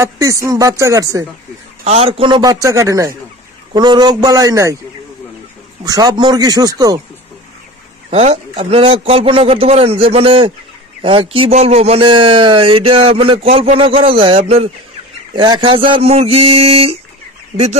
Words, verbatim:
সাত পিস বাচ্চা কাটছে, আর কোনো বাচ্চা কাটে নাই, কোনো রোগ বালাই নাই, সব মুরগি সুস্থ। হ্যাঁ, আপনারা কল্পনা করতে পারেন যে মানে কি বলবো, মানে এটা মানে কল্পনা করা যায়। আপনার এক হাজার মুরগি ভিতরে